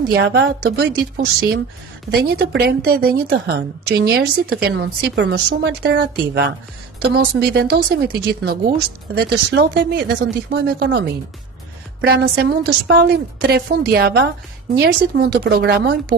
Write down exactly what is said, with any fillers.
Fundjava të bëjë ditë pushim dhe një të premte dhe një të hënë, që njerëzit të kenë mundësi për më shumë alternativa, të mos mbivendosemi të gjithë në gusht dhe të shlodhemi dhe të ndihmojmë ekonominë. Pra nëse mund të shpallim tre fundjava, njerëzit mund të programojnë